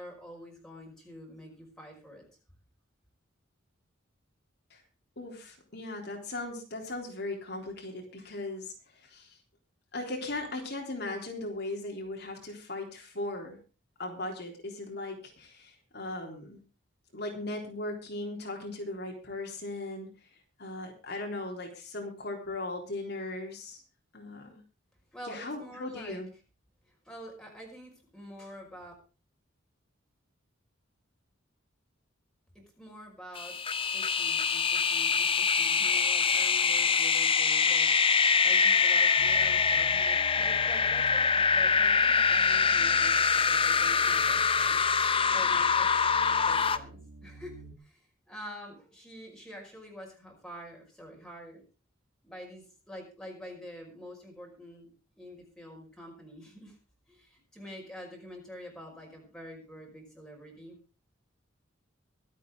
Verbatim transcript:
they're always going to make you fight for it. Oof, yeah, that sounds that sounds very complicated because like I can't I can't imagine the ways that you would have to fight for a budget. Is it like um like networking, talking to the right person, uh I don't know, like some corporal dinners. Uh yeah, Well, it's how more how do you like, well, I I think it's more about it's more about pushing and pushing and pushing. You know, like I remember the other day, well, like just the last year, I was talking with like like that's what I, the, the reason I got into music is because I went to university. Well, my ex best friends. um, she she actually was h- fired. Sorry, hired by this like like by the most important indie film company to make a documentary about like a very very big celebrity.